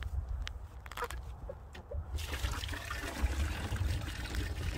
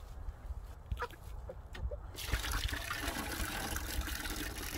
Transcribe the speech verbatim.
(no speech)